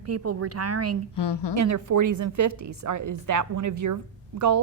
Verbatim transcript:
people retiring mm-hmm. in their forties and fifties. Are, is that one of your goals?